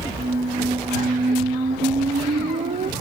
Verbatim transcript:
(no speech)